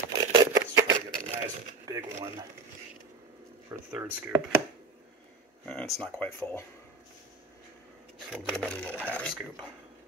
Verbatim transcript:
Let's try to get a nice big one for a third scoop. Uh, it's not quite full, so we'll do another little half scoop.